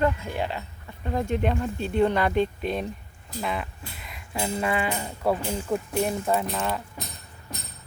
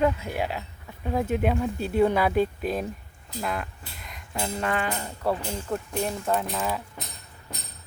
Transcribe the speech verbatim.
ভাইয়ারা, আপনারা যদি আমার ভিডিও না দেখতেন, না না কমেন্ট করতেন বা না